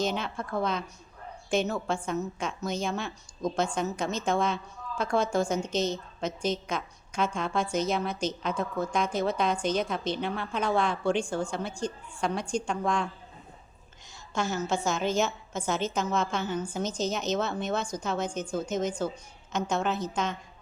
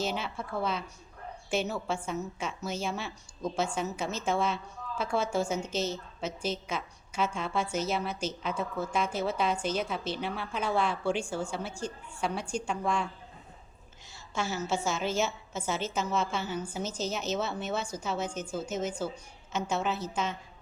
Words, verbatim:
เยนะภควาเตโนปสังกะเมยามะอุปสังกะมิตวาภควโตสันติเกปัจเจกะคาถาภาเสยามติอัตโกตาเทวตาเสยถาปินามาพระวาปุริโสสัมมชิสัมมชิตังวาพหังภาษาระยะภาษาริตังวาพหังสมิเชยะเอวะเมวะสุทาวาเสสุเทเวสุอันตวราหิตา